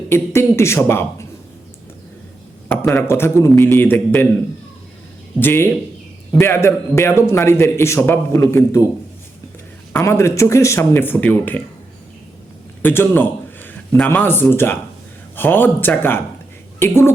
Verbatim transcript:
এই তিনটি স্বভাব আপনারা কথাগুলো মিলিয়ে দেখবেন যে বেয়াদব বেয়াদব নারীদের এই স্বভাবগুলো কিন্তু আমাদের চোখের সামনে ফুটে ওঠে। এই জন্য নামাজ, রোজা, হজ, যাকাত এগুলো